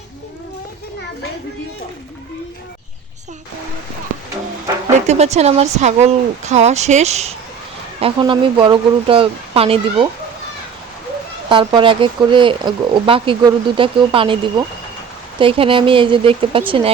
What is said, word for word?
দেখতে পাচ্ছেন আমার ছাগল খাওয়া শেষ। এখন আমি বড় গরুটা পানি দিব, তারপর এক এক করে বাকি গরু দুটাকেও পানি দিব। তো এখানে আমি এই যে দেখতে পাচ্ছেন